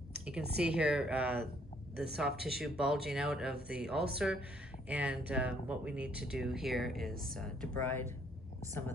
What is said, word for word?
You can see here uh, the soft tissue bulging out of the ulcer, and um, what we need to do here is uh, debride some of